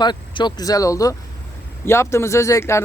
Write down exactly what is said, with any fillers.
Park çok güzel oldu. Yaptığımız özelliklerden